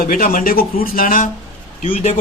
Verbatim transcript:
बेटा मंडे को फ्रूट्स लाना, ट्यूसडे को